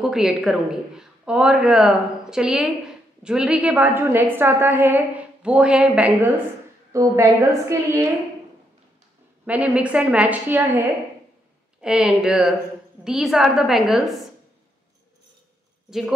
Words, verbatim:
को क्रिएट करूँगी। और चलिए ज्वेलरी के बाद जो नेक्स्ट आता है वो है बैंगल्स। तो बैंगल्स के लिए मैंने मिक्स एंड मैच किया है and these are the bangles जिनको